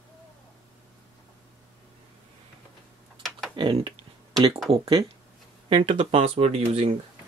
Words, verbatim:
and click OK. Enter the password using